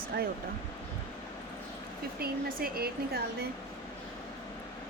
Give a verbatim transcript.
Iota. Fifteen में से eight निकाल दें